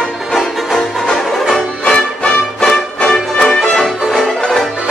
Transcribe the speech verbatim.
(no speech)